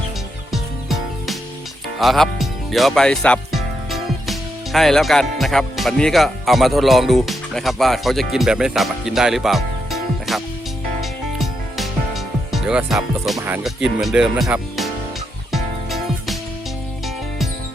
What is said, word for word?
เอาครับเดี๋ยวไปสับให้แล้วกันนะครับวันนี้ก็เอามาทดลองดูนะครับว่าเขาจะกินแบบไม่สับกินได้หรือเปล่านะครับเดี๋ยวก็สับผสมอาหารก็กินเหมือนเดิมนะครับ